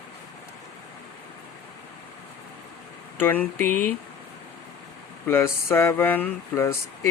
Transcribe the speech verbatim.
twenty plus seven plus eight.